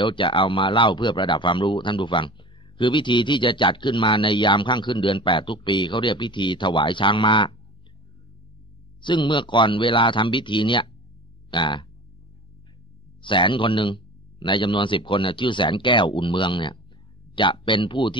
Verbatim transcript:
เดี๋ยวจะเอามาเล่าเพื่อประดับความรู้ท่านผู้ฟังคือพิธีที่จะจัดขึ้นมาในยามค่ำขึ้นเดือนแปดทุกปีเขาเรียกพิธีถวายช้างม้าซึ่งเมื่อก่อนเวลาทำพิธีเนี้ยอ่าแสนคนหนึ่งในจำนวนสิบคนนะชื่อแสนแก้วอุ่นเมืองเนี่ยจะเป็นผู้ที่